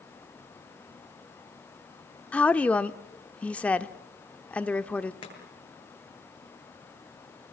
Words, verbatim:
"How do you, um," he said, and the reporter